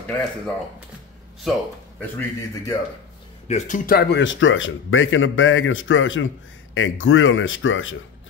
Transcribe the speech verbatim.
glasses on. So let's read these together. There's two types of instructions: bake in a bag instructions and grill instructions.